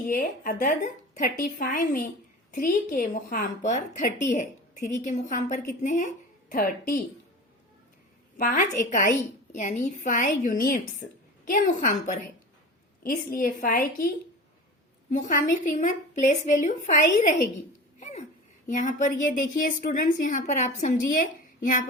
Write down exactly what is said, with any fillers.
ये अदद पैंतीस में थ्री के मुकाम पर तीस है। थ्री के मुकाम पर कितने हैं? तीस। पांच इकाई यानी फाइव यूनिट्स के मुकाम पर है, इसलिए फाइव की मुकामी कीमत प्लेस वैल्यू फाइव ही रहेगी, है ना। यहाँ पर ये देखिए स्टूडेंट्स, यहाँ पर आप समझिए, यहाँ